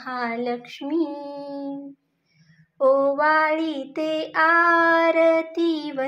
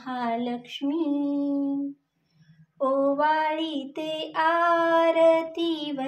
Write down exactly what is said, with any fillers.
Mahalakshmi ओवाळीते Aarti